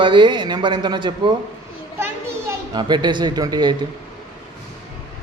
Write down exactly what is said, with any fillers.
అది నెంబర్ ఎంతనో చెప్పు, పెట్టేసి ట్వంటీ ఎయిట్.